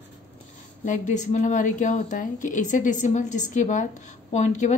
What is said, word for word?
like decimal हमारे क्या होता है कि ऐसे डेसिमल जिसके बाद पॉइंट के बाद